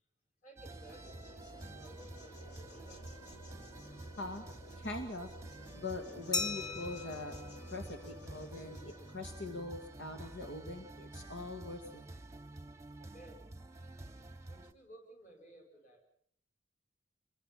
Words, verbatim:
I get that. Huh? Kind of. But when you pull the perfectly golden, crusty loaf out of the oven, it's all worth it. I bet. I'm still working my way up to that.